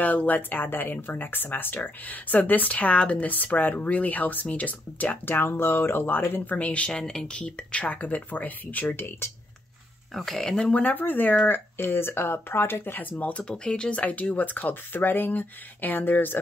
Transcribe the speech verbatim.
Uh, let's add that in for next semester. So this tab and this spread really helps me just download a lot of information and keep track of it for a future date. Okay, and then whenever there is a project that has multiple pages, I do what's called threading, and there's a